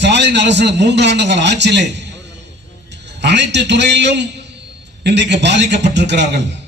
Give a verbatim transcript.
ஸ்டாலின் அரசு மூன்றாண்டு கால ஆட்சியிலே அனைத்து துறையிலும் இன்றைக்கு பாதிக்கப்பட்டிருக்கிறார்கள்.